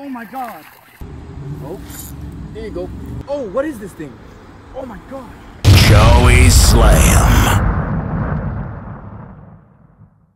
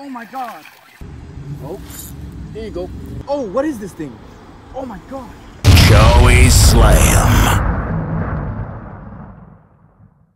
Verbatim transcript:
Oh my god. Oops. Here you go. Oh, what is this thing? Oh my god. Joey Slam.